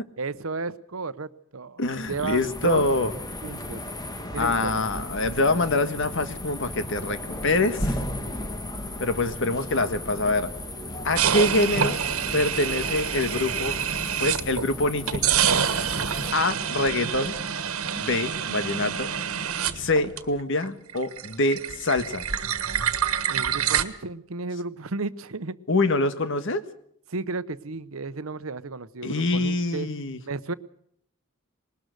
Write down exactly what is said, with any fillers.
Eso es correcto. Lleva Listo. Ah, te voy a mandar así una fácil como para que te recuperes. Pero pues esperemos que la sepas. A ver, ¿a qué género pertenece el grupo? Pues el grupo Nietzsche. A, reggaetón. B, vallenato. C, cumbia. O D, salsa. ¿El grupo Nietzsche? ¿Quién es el grupo Nietzsche? Uy, ¿no los conoces? Sí, creo que sí. Ese nombre se hace conocido. Y... Me suena.